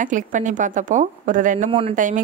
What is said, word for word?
click பண்ணி பார்த்தப்போ ஒரு ரெண்டு மூணு டைமிங்